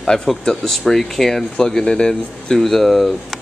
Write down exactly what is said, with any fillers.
I've hooked up the spray can, plugging it in through the